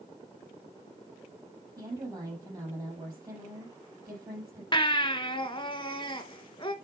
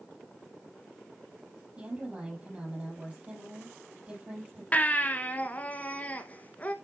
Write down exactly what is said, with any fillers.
The underlying phenomena were similar, different,